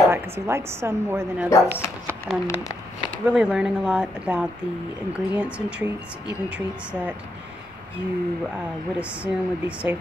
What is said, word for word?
because he likes some more than others, and I'm really learning a lot about the ingredients in treats, even treats that you uh, would assume would be safe